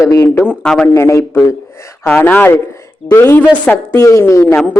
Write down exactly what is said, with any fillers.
வேண்டும் அவன் நினைப்பு. ஆனால் தெய்வ சக்தியை நீ நம்பு.